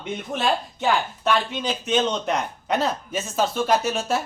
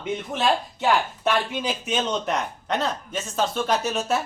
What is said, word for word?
बिल्कुल है, क्या है, तारपीन एक तेल होता है है ना, जैसे सरसों का तेल होता है